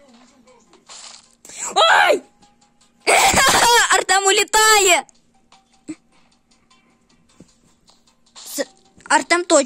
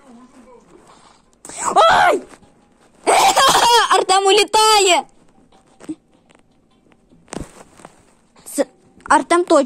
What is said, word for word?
Ой! Артем улітає! Це... Артем точно.